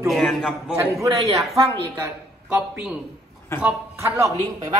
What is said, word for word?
แมนครับฉันผู้ใดอยากฟังอีกก็ก๊อปปิ้งครอบคัดลอกลิงก์ไปบ้าง